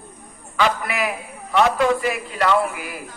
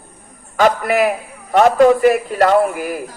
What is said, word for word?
अपने हाथों से खिलाऊंगी।